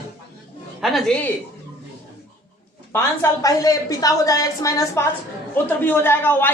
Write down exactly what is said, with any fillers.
है ना जी। पांच साल पहले पिता हो जाएगा एक्स माइनस पांच, पुत्र भी हो जाएगा वाई